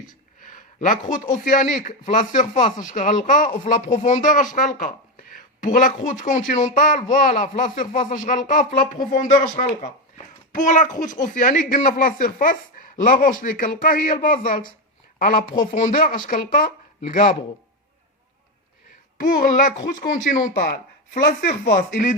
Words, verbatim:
La croûte océanique, la surface, ou la profondeur, pour la croûte continentale, voilà, la surface, la profondeur. Pour la croûte océanique, la surface, la roche, est le basalte. À la profondeur, le gabbro. Pour la croûte continentale, la surface, il est